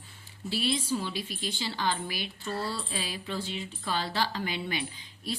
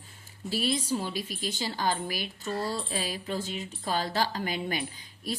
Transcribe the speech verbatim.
These modifications are made through a procedure called the amendment. इस